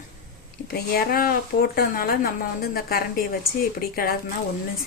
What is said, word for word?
இப்போ எறா போட்டதுனால நம்ம வந்து இந்த கரண்டியை வச்சு இப்படி கிளறினா ஒன்றும்